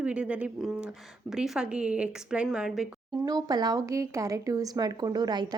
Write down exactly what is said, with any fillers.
ವಿಡಿಯೋದಲ್ಲಿ ಬ್ರೀಫಾಗಿ ಎಕ್ಸ್ಪ್ಲೈನ್ ಮಾಡಬೇಕು. ಇನ್ನು ಪಲಾವ್ಗೆ ಕ್ಯಾರೆಟ್ ಯೂಸ್ ಮಾಡಿಕೊಂಡು ರಾಯ್ತ